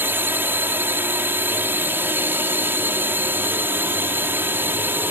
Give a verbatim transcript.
(no speech)